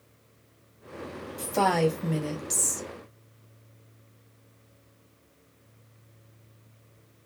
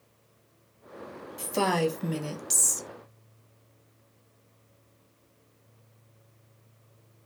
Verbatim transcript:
five minutes.